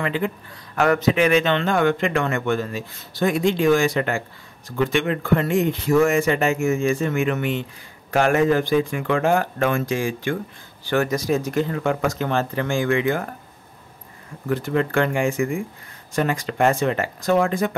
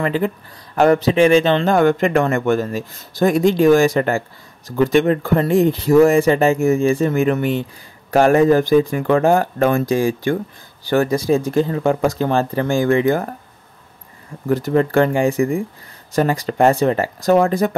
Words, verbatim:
ఆటోమేటిక్గా ఆ వెబ్సైట్ ఏదైతే ఉందో ఆ వెబ్సైట్ డౌన్ అయిపోతుంది. సో ఇది డిఓఎస్ అటాక్. సో గుర్తుపెట్టుకోండి, ఈ డిఓఎస్ అటాక్ యూజ్ చేసి మీరు మీ కాలేజ్ వెబ్సైట్స్ని కూడా డౌన్ చేయొచ్చు. సో జస్ట్ ఎడ్యుకేషనల్ పర్పస్కి మాత్రమే ఈ వీడియో, గుర్తుపెట్టుకోండి గైస్ ఇది. So next passive attack. So what is a